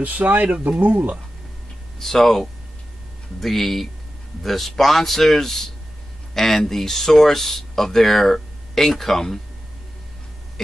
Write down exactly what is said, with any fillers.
the side of the moolah. So the the sponsors and the source of their income